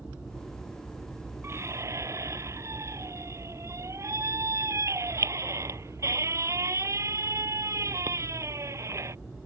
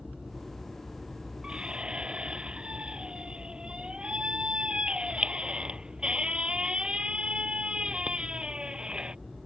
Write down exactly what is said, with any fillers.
(no speech)